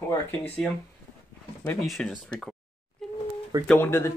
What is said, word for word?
Where can you see him? Maybe you should just record. We're going to the